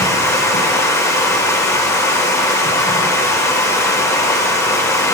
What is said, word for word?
(no speech)